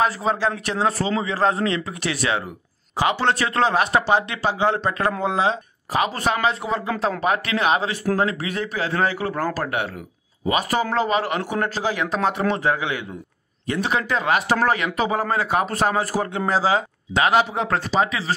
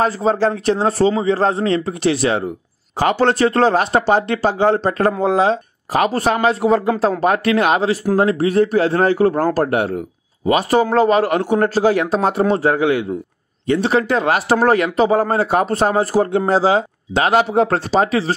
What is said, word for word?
సామాజిక వర్గానికి చెందిన సోము వీర్రాజును ఎంపిక చేశారు. కాపుల చేతిలో రాష్ట్ర పార్టీ పగ్గాలు పెట్టడం వల్ల కాపు సామాజిక వర్గం తమ పార్టీని ఆదరిస్తుందని బీజేపీ అధినాయకులు భ్రమపడ్డారు. వాస్తవంలో వారు అనుకున్నట్లుగా ఎంత మాత్రమూ జరగలేదు. ఎందుకంటే రాష్ట్రంలో ఎంతో బలమైన కాపు సామాజిక వర్గం మీద దాదాపుగా ప్రతి పార్టీ దృష్టి